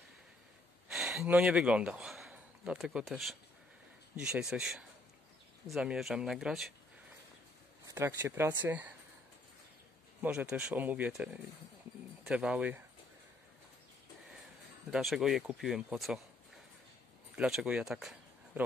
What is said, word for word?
no nie wyglądał. Dlatego też dzisiaj coś zamierzam nagrać w trakcie pracy. Może też omówię te, te wały. Dlaczego je kupiłem, po co, dlaczego ja tak